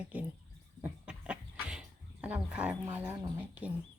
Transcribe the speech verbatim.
ไม่กินอดัมคายออกมาแล้วหนูไม่กิน